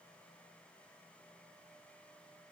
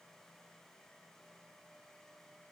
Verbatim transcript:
(no speech)